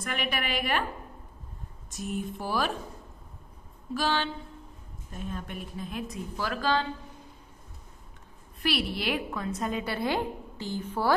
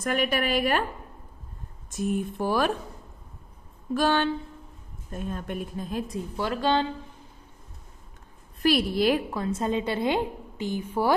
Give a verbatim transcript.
सा लेटर आएगा G for gun, तो यहाँ पे लिखना है G फॉर गन। फिर ये कौन सा लेटर है? T for